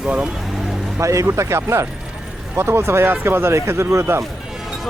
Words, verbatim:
গরম ভাই। এই গুড়টা কি আপনার? কত বলছে ভাই আজকে বাজারে খেজুর গুড়ের দাম?